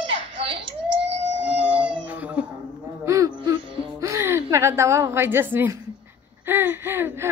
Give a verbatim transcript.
Nakatawa ko kay Jasmine.